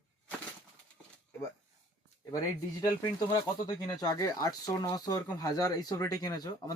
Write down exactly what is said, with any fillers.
এবার এবার এই ডিজিটাল প্রিন্ট তোমরা কততে কিনেছো? আগে আটশো নশো এরকম হাজার এইসব রেটে কিনেছো।